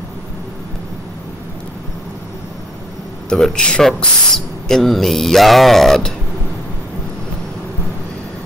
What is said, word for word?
There were trucks in the yard.